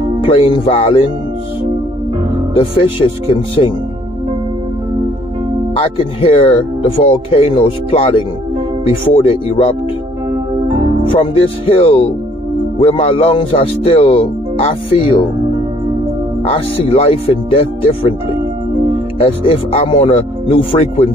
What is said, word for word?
playing violins. The fishes can sing. I can hear the volcanoes plotting before they erupt. From this hill, where my lungs are still, I feel, I see life and death differently, as if I'm on a new frequency.